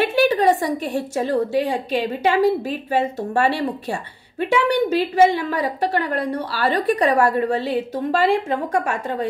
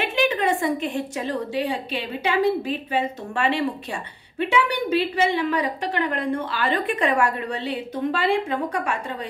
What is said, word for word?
ಪ್ಲೇಟ್ಲೆಟ್ಗಳ ಸಂಖ್ಯೆ ಹೆಚ್ಚಲು ದೇಹಕ್ಕೆ vitamin B twelve ತುಂಬಾನೇ ಮುಖ್ಯ. ವಿಟಮಿನ್ ಬಿ ಟ್ವೆಲ್ವ್ ನಮ್ಮ ರಕ್ತ ಕಣಗಳನ್ನು ಆರೋಗ್ಯಕರವಾಗಿಡುವಲ್ಲಿ ತುಂಬಾನೇ ಪ್ರಮುಖ ಪಾತ್ರ ವಹಿಸುತ್ತದೆ.